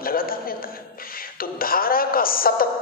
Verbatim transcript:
लगातार देता है। तो धारा का सतत